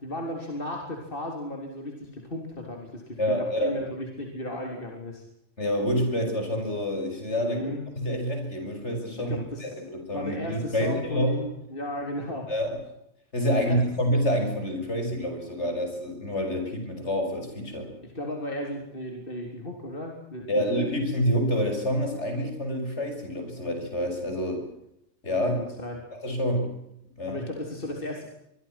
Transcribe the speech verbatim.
Die waren dann schon nach der Phase, wo man nicht so richtig gepumpt hat, habe ich das Gefühl, ja, nachdem ja. er so richtig viral gegangen ist. Ja, aber Witchblades war schon so, ich, ja, da mhm. muss ich dir echt recht geben. Witchblades ist schon glaub, das sehr gut. War der erste Song von, ja, genau. Ja. Das ist ja eigentlich, das Song ist ja eigentlich von Lil Crazy, glaube ich sogar. Da ist nur Lil Peep mit drauf als Feature. Ich glaube aber er singt die, die, die Hook, oder? Ja, Lil Peep singt die Hook, aber der Song ist eigentlich von Lil Crazy, glaube ich, soweit ich weiß. Also, ja, das ist schon. Ja. Aber ich glaube, das ist so das erste